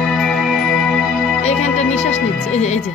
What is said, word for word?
এইখানটা নিঃশ্বাস নিচ্ছে, এই যে এই যে